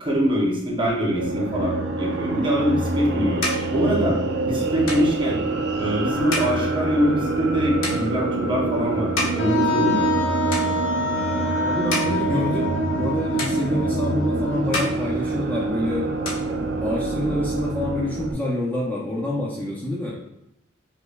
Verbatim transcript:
karın bölgesini, bel bölgesini falan yapıyorum. Bir de arada bisiklet biniyorum. Bu arada bisiklet demişken, bizim Aşıklar Yolu bisiklette güzel turlar falan var. Gördüm. Orada Instagram hesabında falan bayağı paylaşıyorlar. Böyle ağaçların arasında falan böyle çok güzel yollar var. Oradan bahsediyorsun değil mi?